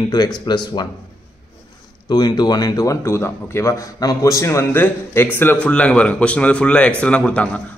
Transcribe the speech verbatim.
into x plus one. two into one into one two தான் ஓகேவா நம்ம question வந்து x ல ஃபுல்லா அங்க பாருங்க क्वेश्चन வந்து ஃபுல்லா x ல தான் கொடுத்தாங்க